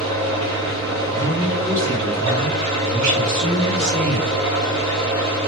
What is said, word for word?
Only Lucy will know, and shall soon be saved.